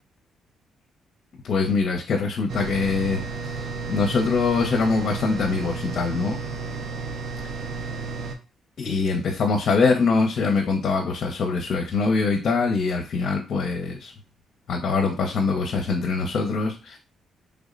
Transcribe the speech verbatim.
Pues mira, es que resulta que nosotros éramos bastante amigos y tal, ¿no? Y empezamos a vernos, ella me contaba cosas sobre su exnovio y tal, y al final pues acabaron pasando cosas entre nosotros